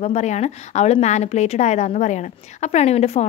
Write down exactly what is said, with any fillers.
ഇവൻ പറയാണ് അവൾ മാനിപ്പുലേറ്റഡ് ആയതാണെന്ന് പറയാണ്. അപ്പോഴാണ് ഇവൻ്റെ ഫോൺ